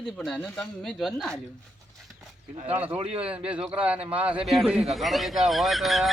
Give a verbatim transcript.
પણ આને તમે મેં જોન ના આલ્યું કીધું ત્રણ થોડીઓ બે છોકરા અને માં છે બે હોય તો